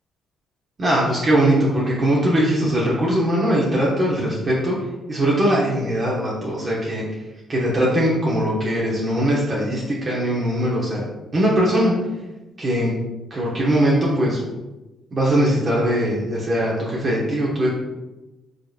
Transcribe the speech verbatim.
Nada, pues qué bonito, porque como tú lo dijiste, o sea, el recurso humano, el trato, el respeto y sobre todo la dignidad, vato, o sea, que que te traten como lo que eres, no una estadística ni un número, o sea, una persona que en cualquier momento, pues, vas a necesitar de, ya sea tu jefe de ti o tu